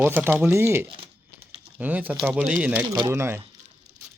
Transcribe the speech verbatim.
โอ้สตรอเบอรี่เฮ้ยสตรอเบอรี่ไหนขอดูหน่อย